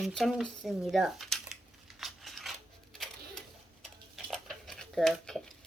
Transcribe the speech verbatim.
괜찮습니다. 이렇게